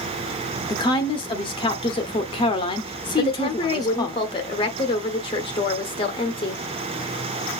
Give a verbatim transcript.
The kindness of his captors at Fort Caroline seemed to have won his heart. But the temporary wooden pulpit erected over the church door was still empty.